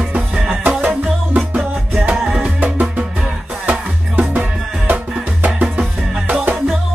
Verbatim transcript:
Agora não me toca. Agora não